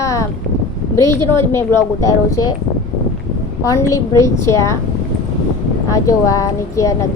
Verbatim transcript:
આ બ્રિજનો જ મેં બ્લોગ ઉતાર્યો છે. ઓનલી બ્રિજ છે આ. આ જો આ નીચે